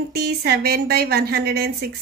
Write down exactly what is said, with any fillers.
ninety-seven by one hundred six